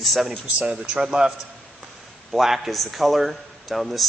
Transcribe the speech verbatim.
seventy percent of the tread left. Black is the color down this